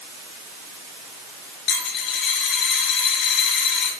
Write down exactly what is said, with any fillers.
(no speech)